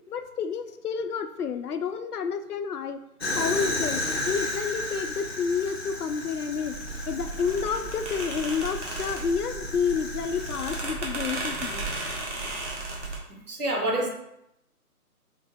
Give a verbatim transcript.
But still, he still got failed. I don't understand how, how he failed. He literally take the three years to complete. I mean, at the end of the fa- end of the year, he literally passed with basic marks. So yeah, what is